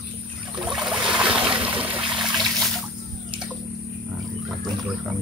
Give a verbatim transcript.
Nah, kita kumpulkan